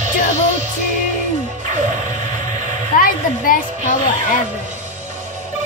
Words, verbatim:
Double team! That is the best power ever.